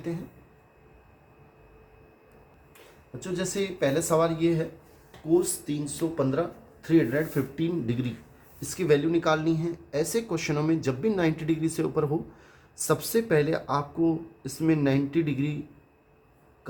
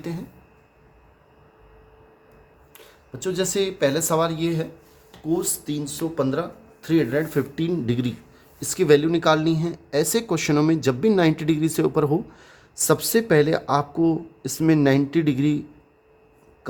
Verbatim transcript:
हैं बच्चों। जैसे पहले सवाल ये है, कोस तीन सौ पंद्रह तीन सौ पंद्रह डिग्री इसकी वैल्यू निकालनी है। ऐसे क्वेश्चनों में जब भी नब्बे डिग्री से ऊपर हो, सबसे पहले आपको इसमें नब्बे डिग्री